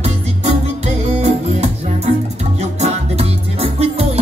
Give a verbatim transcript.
(no speech)